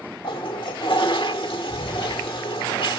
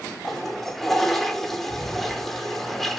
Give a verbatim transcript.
(no speech)